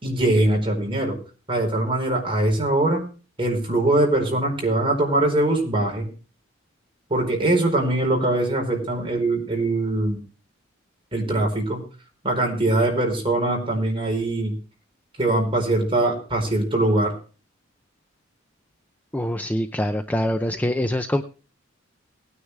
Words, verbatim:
y lleguen a Chapinero. O sea, de tal manera, a esa hora, el flujo de personas que van a tomar ese bus baje, porque eso también es lo que a veces afecta el, el, el tráfico, la cantidad de personas también ahí que van para cierta, para cierto lugar. Uh, sí, claro, claro, bro. Es que eso es